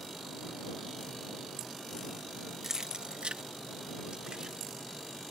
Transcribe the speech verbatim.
(no speech)